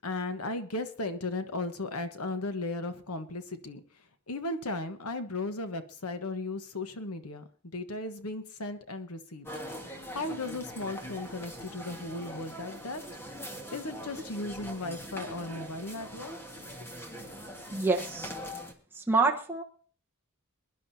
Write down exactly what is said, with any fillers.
And I guess the internet also adds another layer of complexity. Even time I browse a website or use social media, data is being sent and received. How does a small phone connect you to the whole world like that? Is it just using Wi Fi or mobile network? Yes. Smartphone